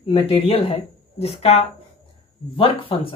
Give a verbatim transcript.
material है जिसका work function